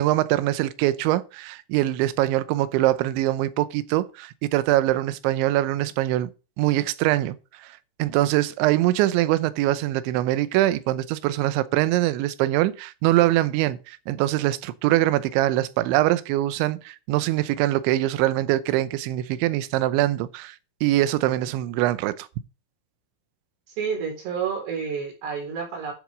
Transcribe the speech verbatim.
lengua materna es el quechua y el español como que lo ha aprendido muy poquito y trata de hablar un español, habla un español muy extraño. Entonces, hay muchas lenguas nativas en Latinoamérica y cuando estas personas aprenden el español, no lo hablan bien. Entonces, la estructura gramatical, las palabras que usan no significan lo que ellos realmente creen que significan y están hablando. Y eso también es un gran reto. Sí, de hecho, eh, hay una palabra,